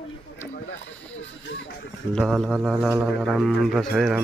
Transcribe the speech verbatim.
ल ल ल ल ल राम्रो छ है।